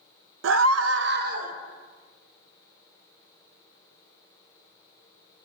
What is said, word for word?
(no speech)